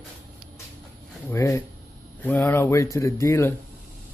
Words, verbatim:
We're, we're on our way to the dealer.